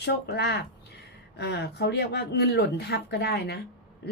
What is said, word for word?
โชคลาภเอ่อเขาเรียกว่าเงินหล่นทับก็ได้นะ